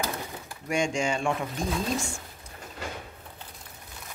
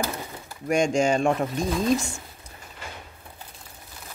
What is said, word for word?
where there are a lot of leaves.